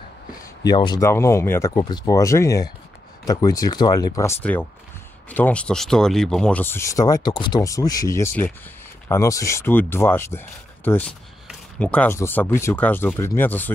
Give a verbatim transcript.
Я уже давно, у меня такое предположение, такой интеллектуальный прострел, в том, что что-либо может существовать только в том случае, если оно существует дважды. То есть у каждого события, у каждого предмета